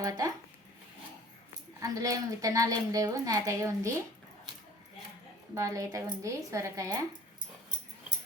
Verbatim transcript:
తర్వాత అందులో ఏం విత్తనాలు ఏం లేవు, నేతగా ఉంది, బాగా లేతగా ఉంది సొరకాయ.